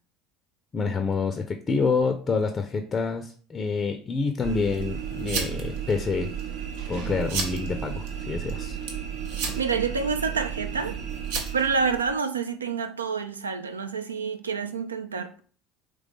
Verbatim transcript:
Manejamos efectivo, todas las tarjetas eh, y también eh, P C. Puedo crear un link de pago si deseas. Mira, yo tengo esta tarjeta, pero la verdad no sé si tenga todo el saldo. No sé si quieras intentar